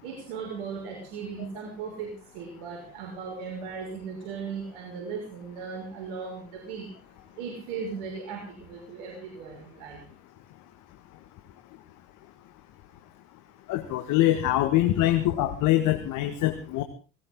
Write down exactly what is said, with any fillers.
It's not about achieving some perfect state, but about embarrassing the journey and the lesson learned along the way. It feels very applicable to everyone life. I totally have been trying to apply that mindset more